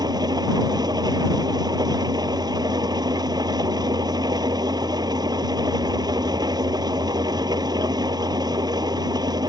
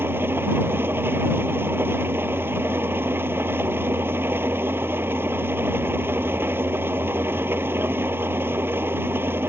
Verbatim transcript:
(no speech)